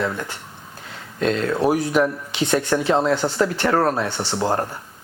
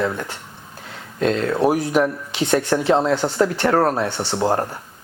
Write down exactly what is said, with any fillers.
devlet. E, o yüzden ki seksen iki Anayasası da bir terör anayasası bu arada.